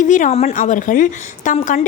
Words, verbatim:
we Raman அவர்கள் தாம் கண்டு